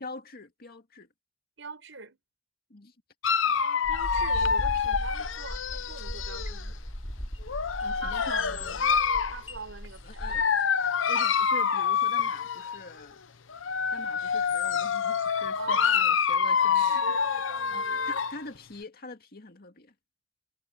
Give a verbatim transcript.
标志，标志，标志。嗯，啊，标志，有的品牌会做会做很多标志。嗯，什么上的？阿斯劳的那个标志。不是不是，比如说单马不是，单马不是食肉的，是是是邪恶生物。嗯，它它的皮它的皮很特别。